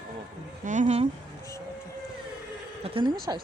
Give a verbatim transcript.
Угу. А ти не мішаєш?